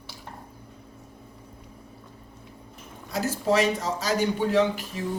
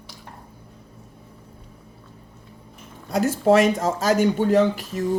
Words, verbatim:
At this point, I'll add in boolean q